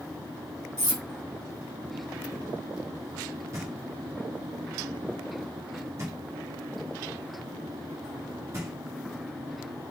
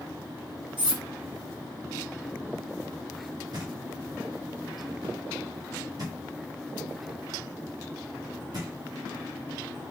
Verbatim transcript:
(no speech)